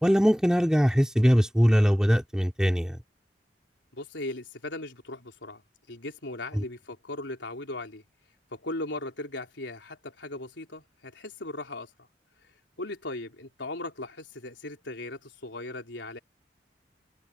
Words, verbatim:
والّا ممكن أرجع أحس بيها بسهولة لو بدأت من تاني يعني؟ بُص، هي الاستفادة مش بتروح بسرعة، الجسم إمم، والعقل بيفكّروا اللي اتعودوا عليه، فكل مرّة ترجع فيها حتى بحاجة بسيطة هتحس بالراحة أسرع. قُل لي طيب، أنت عمرك لاحظت تأثير التغييرات الصغيرة دي على